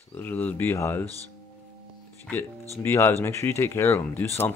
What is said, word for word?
So those are those beehives. If you get some beehives, make sure you take care of them. Do something.